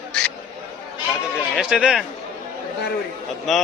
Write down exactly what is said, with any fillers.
ಎಷ್ಟಿದೆ? ಹದಿನಾರು.